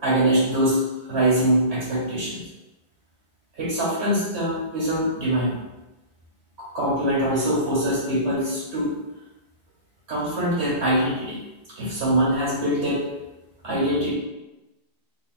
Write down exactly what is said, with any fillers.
against those rising expectations. It softens the without demand. Compliment also forces people to confront their identity. If someone has built their identity